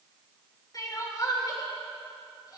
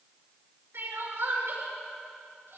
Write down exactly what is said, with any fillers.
They don't love me.